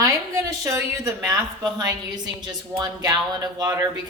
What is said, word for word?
I'm going to show you the math behind using just one gallon of water because